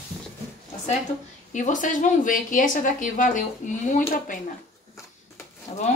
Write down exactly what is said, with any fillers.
Tá certo? E vocês vão ver que essa daqui valeu muito a pena. Tá bom?